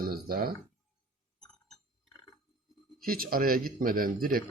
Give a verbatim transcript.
hiç araya gitmeden direkt